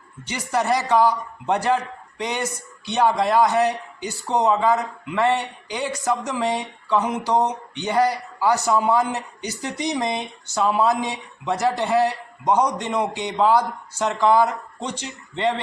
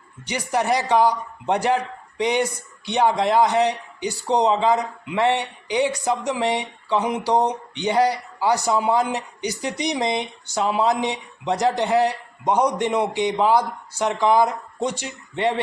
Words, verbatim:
जिस तरह का बजट पेश किया गया है, इसको अगर मैं एक शब्द में कहूँ तो यह असामान्य स्थिति में सामान्य बजट है। बहुत दिनों के बाद सरकार कुछ व्यय